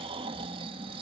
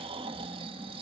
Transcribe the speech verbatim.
(no speech)